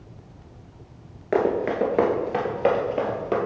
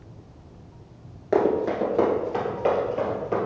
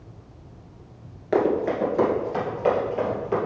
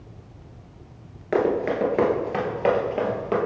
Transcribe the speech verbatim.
(no speech)